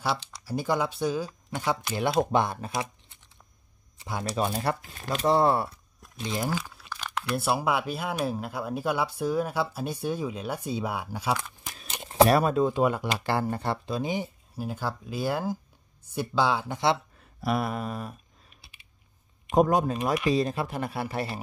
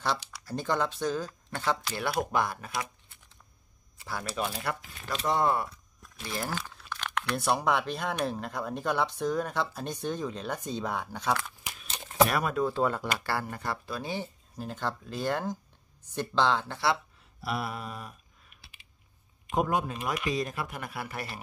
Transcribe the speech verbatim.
ครับอันนี้ก็รับซื้อนะครับเหรียญละหกบาทนะครับผ่านไปก่อนนะครับแล้วก็เหรียญเหรียญสองบาทปีห้าสิบเอ็ดนะครับอันนี้ก็รับซื้อนะครับอันนี้ซื้ออยู่เหรียญละสี่บาทนะครับแล้วมาดูตัวหลักๆกันนะครับตัวนี้นี่นะครับเหรียญสิบบาทนะครับครบรอบหนึ่งร้อยปีนะครับธนาคารไทยแห่ง